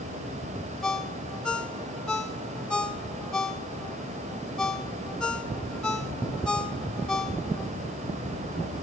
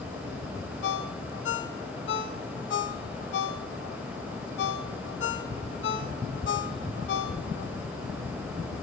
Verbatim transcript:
(no speech)